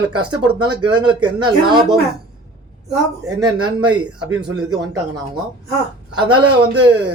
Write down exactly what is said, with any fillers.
கஷ்டப்படுறதுனால கிரகங்களுக்கு என்ன லாபம் என்ன நன்மை அப்படின்னு சொல்லியிருக்கு வந்துட்டாங்கண்ணா அவங்க. அதனால வந்து